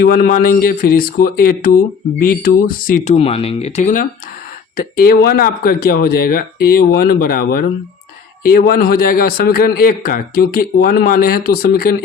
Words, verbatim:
One मानेंगे, फिर इसको ए to, B to, C to मानेंगे, ठीक है ना। तो ए वन आपका क्या हो जाएगा, ए वन बराबर ए वन हो जाएगा समीकरण एक का, क्योंकि वन माने हैं तो समीकरण